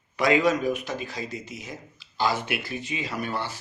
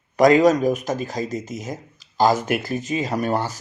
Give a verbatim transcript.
परिवहन व्यवस्था दिखाई देती है। आज देख लीजिए हमें वहाँ